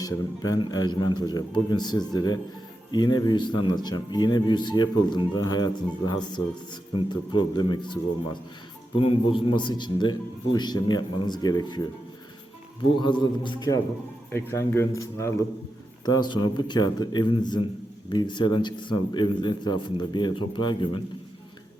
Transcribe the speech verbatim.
Ben Ercüment Hoca. Bugün sizlere iğne büyüsünü anlatacağım. İğne büyüsü yapıldığında hayatınızda hastalık, sıkıntı, problem eksik olmaz. Bunun bozulması için de bu işlemi yapmanız gerekiyor. Bu hazırladığımız kağıdın ekran görüntüsünü alıp daha sonra bu kağıdı evinizin bilgisayardan çıktısını alıp evinizin etrafında bir yere toprağa gömün.